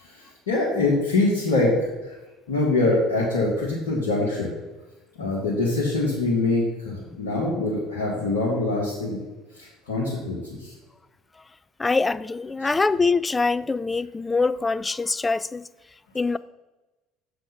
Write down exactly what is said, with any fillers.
Yeah, it feels like you know, we are at a critical juncture. Uh, the decisions we make now will have long lasting consequences. I agree. I have been trying to make more conscious choices in my